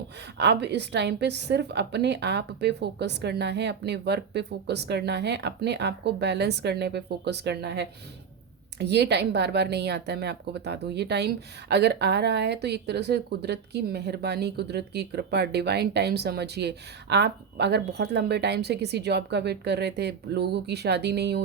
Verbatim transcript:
अब इस टाइम पे सिर्फ अपने आप पे फोकस करना है, अपने वर्क पे फोकस करना है, अपने आप को बैलेंस करने पे फोकस करना है। ये टाइम बार बार नहीं आता है, मैं आपको बता दूं। ये टाइम अगर आ रहा है तो एक तरह से कुदरत की मेहरबानी, कुदरत की कृपा, डिवाइन टाइम समझिए। आप अगर बहुत लंबे टाइम से किसी जॉब का वेट कर रहे थे, लोगों की शादी नहीं हो